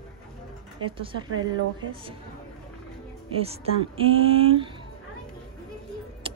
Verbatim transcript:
Estos relojes están en